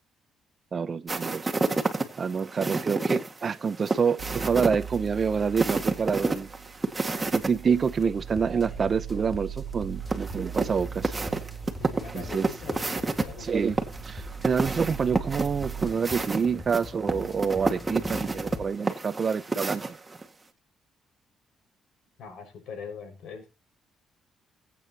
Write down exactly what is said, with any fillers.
Sabroso, sabroso. Ah, no, Carlos, creo que ah, con todo esto, toda hablará de comida, me voy a ganar de irme a preparar un, un tintico que me gusta en, la, en las tardes después del almuerzo con, con un pasabocas. Entonces, sí. Generalmente lo acompaño como con unas galletitas o, o arepitas, pero por ahí me gusta con la arepita blanca. Ah, súper Edward. Entonces,